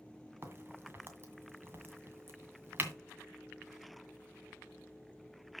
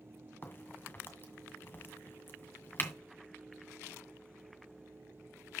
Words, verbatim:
(no speech)